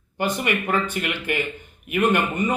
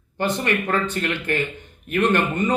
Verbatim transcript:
பசுமை புரட்சிகளுக்கு இவங்க முன்னோடி